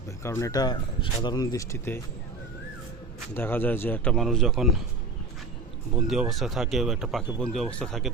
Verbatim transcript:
কারণ এটা সাধারণ দৃষ্টিতে দেখা যায় যে একটা মানুষ যখন বন্দি অবস্থায় থাকে বা একটা পাখি বন্দি অবস্থায় থাকে